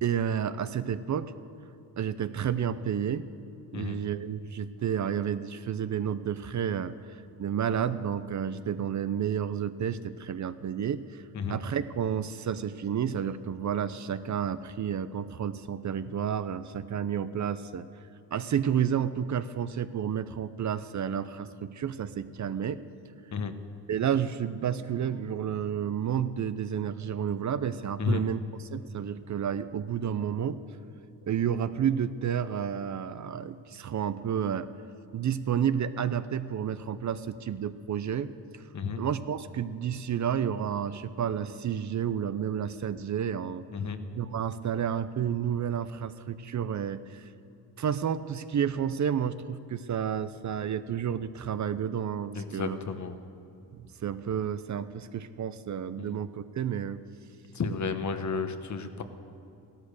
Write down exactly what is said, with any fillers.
Et euh, à cette époque, j'étais très bien payé. Mhm. J'ai- J'étais, euh, il y avait, je faisais des notes de frais euh, de malade, donc euh, j'étais dans les meilleurs hôtels, j'étais très bien payé. Mhm. Après, quand ça s'est fini, ça veut dire que voilà, chacun a pris euh, contrôle de son territoire, euh, chacun a mis en place, euh, a sécurisé en tout cas le français pour mettre en place euh, l'infrastructure, ça s'est calmé. Mhm. Et là, je suis basculé vers le monde de- des énergies renouvelables et c'est un peu le même Mhm. concept. Ça veut dire que là, au bout d'un moment, il y aura plus de terres euh, qui seront un peu euh, disponibles et adaptées pour mettre en place ce type de projet. Moi, je Mhm. pense que d'ici là, il y aura, je sais pas, la six G ou la, même la sept G. Et on, on Mhm. va installer un peu une nouvelle infrastructure. Et, de toute façon, tout ce qui est foncé, moi, je trouve que ça, ça, il y a toujours du travail dedans, hein, parce que Exactement. c'est un peu, c'est un peu ce que je pense euh, de mon côté, mais euh, C'est vrai, moi je, je touche pas.